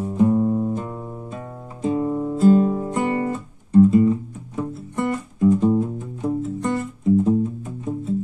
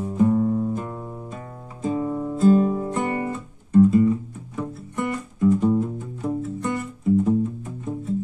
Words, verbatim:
(no speech)